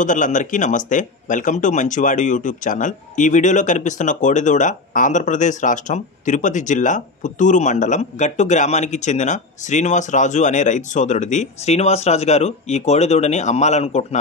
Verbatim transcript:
సోదరులందరికీ నమస్తే. Welcome to మంచివాడు యూట్యూబ్ ఛానల్. ఈ వీడియోలో కనిపిస్తున్న కోడెదూడ ఆంధ్రప్రదేశ్ రాష్ట్రం తిరుపతి జిల్లా పుత్తూరు మండలం గట్టు గ్రామానికి చెందిన శ్రీనివాస్ రాజు అనే రైతు సోదరుడిది. శ్రీనివాస్ రాజు గారు ఈ కోడెదూడని అమ్మాలనుకుంటున్నారు.